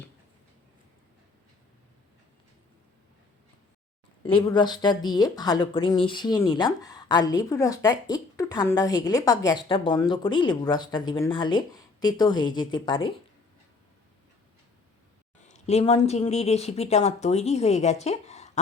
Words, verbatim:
লেবুর রসটা দিয়ে ভালো করে মিশিয়ে নিলাম। আর লেবুর রসটা একটু ঠান্ডা হয়ে গেলে বা গ্যাসটা বন্ধ করেই লেবুর রসটা দিবেন, নাহলে তেতো হয়ে যেতে পারে। লেমন চিংড়ি রেসিপিটা আমার তৈরি হয়ে গেছে।